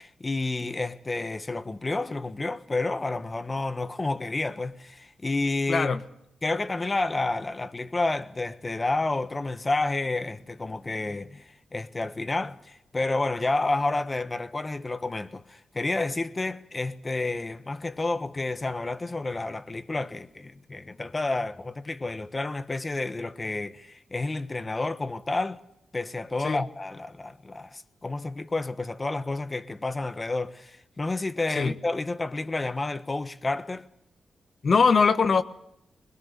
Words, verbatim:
Y este, se lo cumplió, se lo cumplió, pero a lo mejor no, no como quería, pues. Y Claro. creo que también la, la, la- la película este, da otro mensaje, este, como que este, al final. Pero bueno, ya ahora te- me recuerdas y te lo comento. Quería decirte, este, más que todo, porque, o sea, me hablaste sobre la, la película que, que, que- que trata, ¿cómo te explico?, de ilustrar una especie de, de lo que es el entrenador como tal, pese a todas las, Sí, la- la- la- las, ¿cómo se explico eso? Pese a todas las cosas que, que pasan alrededor. No sé si te sí. viste, viste otra película llamada El Coach Carter. No, no la conozco.